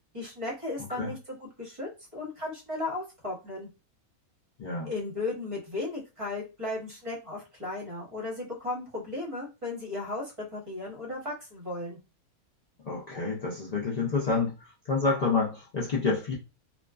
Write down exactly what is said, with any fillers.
Die Schnecke ist dann Okay. nicht so gut geschützt und kann schneller austrocknen. Ja. In Böden mit wenig Kalk bleiben Schnecken oft kleiner oder sie bekommen Probleme, wenn sie ihr Haus reparieren oder wachsen wollen. Okay, das ist wirklich interessant. Dann sag doch mal, es gibt ja viele